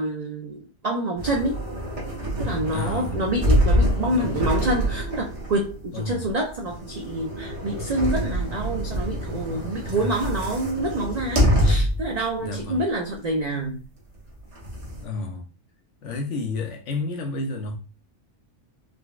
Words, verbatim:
bong móng chân ý, tức là nó nó bị nó bị bong hẳn cái móng chân, tức là quệt chân xuống đất, sau đó chị bị sưng rất là đau, sau đó bị thối bị thối móng và nó nứt móng ra ấy. Rất là đau, dạ, chị không biết là chọn giày nào. Ờ. Đấy thì em nghĩ là bây giờ nó